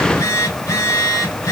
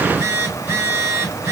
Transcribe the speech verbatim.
(no speech)